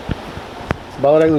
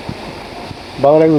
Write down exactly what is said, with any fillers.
ভালো লাগবে।